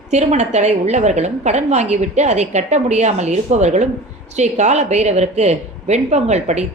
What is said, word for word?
திருமண தடை உள்ளவர்களும் கடன் வாங்கிவிட்டு அதை கட்ட முடியாமல் இருப்பவர்களும் ஸ்ரீ கால பைரவருக்கு வெண்பொங்கல் படைத்து